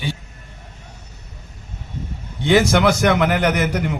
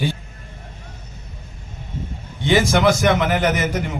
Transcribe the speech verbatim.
ಏನ್ ಸಮಸ್ಯೆ ಮನೇಲಿ ಅದೇ ಅಂತ ನಿಮ್ಗೆ